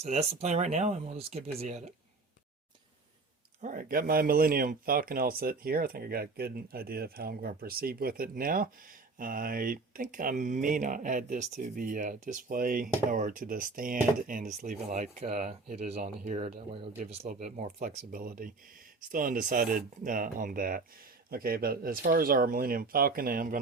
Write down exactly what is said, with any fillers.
So that's the plan right now, and we'll just get busy at it. All right, got my Millennium Falcon all set here. I think I got a good idea of how I'm going to proceed with it now. I think I may not add this to the uh, display or to the stand and just leave it like uh, it is on here. That way it'll give us a little bit more flexibility. Still undecided uh, on that. Okay, but as far as our Millennium Falcon, I'm going